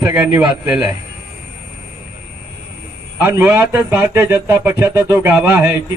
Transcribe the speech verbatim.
सगळ्यांनी वाचलेला आहे. आणि मुळातच भारतीय जनता पक्षाचा जो गाभा आहे